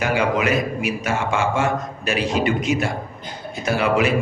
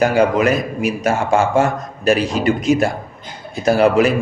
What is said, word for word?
Kita nggak boleh minta apa-apa dari hidup kita. Kita nggak boleh